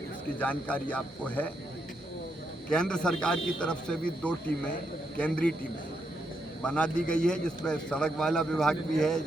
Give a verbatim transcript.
इसकी जानकारी आपको है। केंद्र सरकार की तरफ से भी दो टीमें, केंद्रीय टीमें बना दी गई है, जिसमें सड़क वाला विभाग भी है,